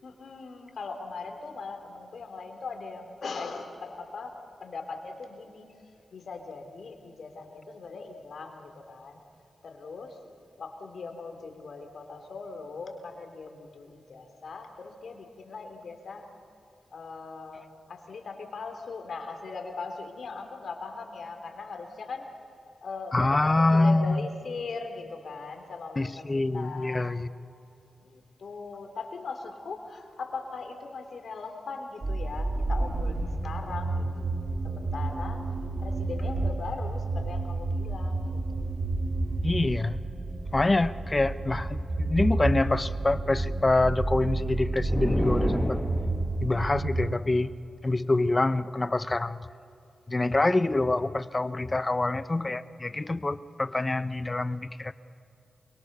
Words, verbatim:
Mm-mm. Kalau kemarin tuh malah temenku yang lain tuh ada yang kayak apa pendapatnya tuh gini, bisa jadi ijazahnya itu sebenarnya hilang gitu kan. Terus waktu dia mau jadi wali kota Solo karena dia butuh ijazah, terus dia bikinlah ijazah uh, asli tapi palsu. Nah asli tapi palsu ini yang aku nggak paham ya, karena harusnya kan uh, dilegalisir gitu kan sama pemerintah. Iya, iya. Tapi maksudku apakah itu masih relevan gitu ya kita obrolin sekarang gitu, sementara presidennya udah baru seperti yang kamu bilang gitu. Iya, makanya kayak lah ini bukannya pas Pak, Presi, Pak Jokowi masih jadi presiden juga udah sempat dibahas gitu ya, tapi habis itu hilang gitu. Kenapa sekarang naik lagi gitu loh? Aku pas tahu berita awalnya tuh kayak ya gitu pertanyaan di dalam pikiran